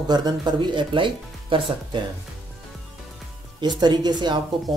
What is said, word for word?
गर्दन पर भी अप्लाई कर सकते हैं। इस तरीके से आपको